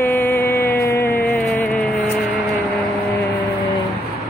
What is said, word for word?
Yay!